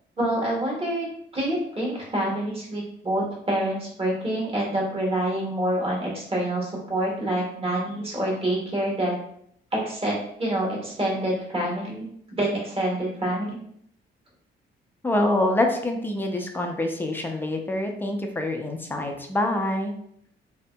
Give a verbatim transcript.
Well, I wonder, do you think families with both parents working end up relying more on external support like nannies or daycare than except, you know, extended family, than extended family? Well, let's continue this conversation later. Thank you for your insights. Bye.